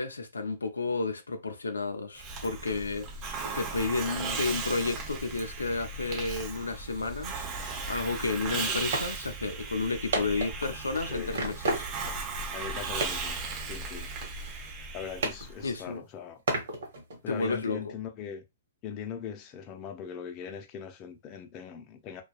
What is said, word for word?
están un poco desproporcionados, porque te piden un proyecto que tienes que hacer en una semana, algo que en una empresa se hace con un equipo de diez personas en tres meses. A mí pasa lo mismo, sí, sí. La verdad es que es, es raro, o sea... Pero yo, yo entiendo que, yo entiendo que es, es normal, porque lo que quieren es que nos tengan...